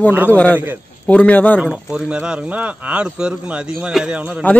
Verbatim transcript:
போன்றது வராது. பொறுமையா தான் இருக்கணும். பொறுமையா தான் இருக்கணும். ஆடு பெருக்கணும் அதிகமா நிறைய ஆகணும்.